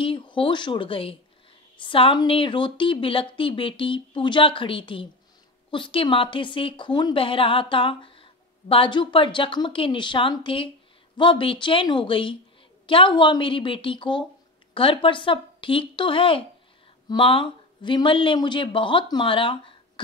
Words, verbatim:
होश उड़ गए। सामने रोती बिलखती बेटी पूजा खड़ी थी। उसके माथे से खून बह रहा था, बाजू पर जख्म के निशान थे। वह बेचैन हो गई। क्या हुआ मेरी बेटी को? घर पर सब ठीक तो है? माँ, विमल ने मुझे बहुत मारा।